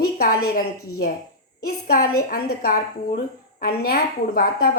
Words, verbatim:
भी काले रंग की है। इस काले अंधकारपूर्ण अन्यायपूर्ण वातावरण